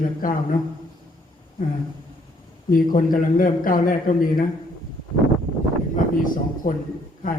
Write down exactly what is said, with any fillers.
ก้าวเนาะมีคนกำลังเริ่มก้าวแรกก็มีนะเห็นว่ามีสองคนค่าย